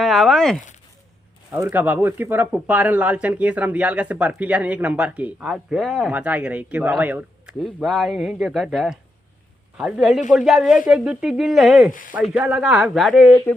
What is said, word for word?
आवा है और का बाबू इसकी पूरा फुफ्फारन लाल चन की श्रम दियाल का से बर्फी यार एक नंबर के अच्छा मजा आ गया के बाबा और ठीक भाई ही देखत है हल्दी हल्दी को जा एक एक गिट्टी गिन ले पैसा लगा हजारे एक